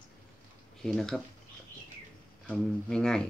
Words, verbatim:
โอเคนะครับทำง่าย